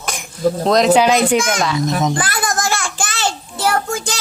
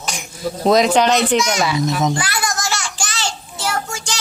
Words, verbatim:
वर चढायचंय त्याला.